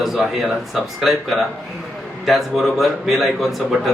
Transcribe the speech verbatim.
जो आहे याला सबस्क्राईब करा, त्याचबरोबर बेल आयकॉनचं बटन